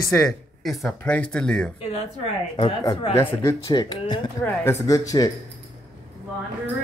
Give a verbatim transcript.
He said, it's a place to live. Yeah, that's right. That's uh, uh, right. That's a good chick. That's right. That's a good chick. Laundry.